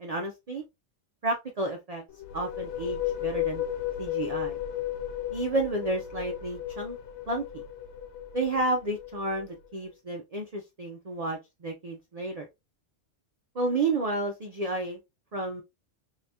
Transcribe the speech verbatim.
And honestly, practical effects often age better than C G I, even when they're slightly chunk- clunky. They have the charm that keeps them interesting to watch decades later. Well, meanwhile, C G I from